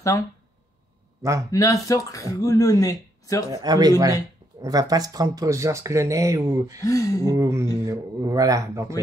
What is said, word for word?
Non. Non. Non, Georges Clooney. Ah oui, voilà. On va pas se prendre pour Georges Clooney ou, ou, ou voilà. Donc, oui.